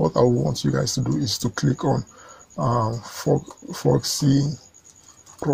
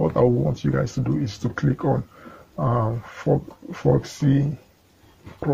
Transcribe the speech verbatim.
what I want you guys to do is to click on uh, Foxy